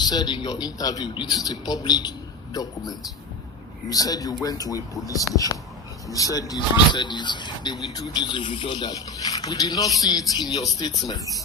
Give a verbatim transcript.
said in your interview, this is a public document. You said you went to a police station. You said this, you said this, they will do this, they will do that. We did not see it in your statement.